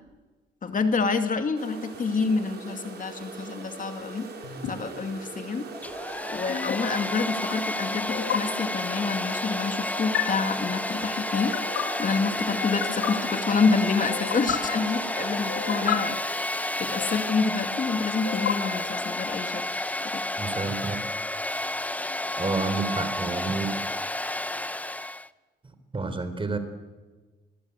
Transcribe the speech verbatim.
فبجد لو عايز رأيي انت محتاج تهيل من المسلسل ده عشان المسلسل ده صعب قوي صعب قوي نفسيا. وعموما انا بجد افتكرت الانتاج بتاعت ناسيا كمان لما مش اللي انا شفته بتاع النت بتاعته فيه لما افتكرت ده افتكرت افتكرت وانا مبلمه اساسا عشان انا اتأثرت بيه دلوقتي وانت لازم تهيل من المسلسل ده بأي شكل. بصراحة اه عندك حق يعني، وعشان كده